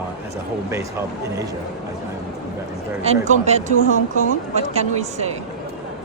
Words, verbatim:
uh, as a home-based hub in Asia. I, I'm, I'm very, very, and very compared confident. to Hong Kong, what can we say?